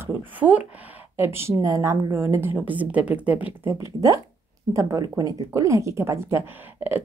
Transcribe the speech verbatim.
ندخلوا الفور باش نعملوا ندهنوا بالزبده بالكدا بالكدا بالكدا، نتبعوا الكونات الكل هكيك. بعديك